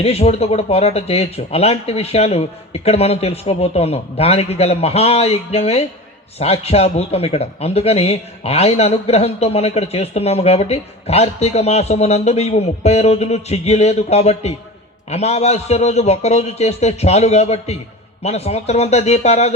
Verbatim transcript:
Finish వర్డ్తో కూడా పోరాటం చేయొచ్చు. అలాంటి విషయాలు ఇక్కడ మనం తెలుసుకోబోతూ ఉన్నాం. దానికి గల మహాయజ్ఞమే సాక్షాభూతం ఇక్కడ. అందుకని ఆయన అనుగ్రహంతో మనం ఇక్కడ చేస్తున్నాము కాబట్టి కార్తీక మాసమునందు నీవు ముప్పై రోజులు చెయ్యలేదు కాబట్టి, అమావాస్య రోజు ఒక్కరోజు చేస్తే చాలు కాబట్టి, మన సంవత్సరం అంతా దీపారాధన